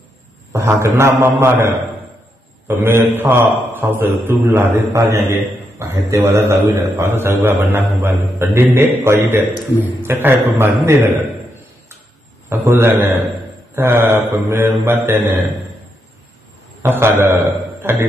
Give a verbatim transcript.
Bahkan mama ada pemerintah kau setuju lah di tanya dia, bahkan tewala tahu dah, pasal saya benar kembali. Pendin deh, kau ini, saya kayak pembantu ni lah. Aku sana, tak pemerintah ni, aku ada tadi